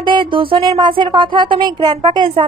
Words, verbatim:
দুজনের মাঝের কথা তুমি গ্র্যান্ডপাকে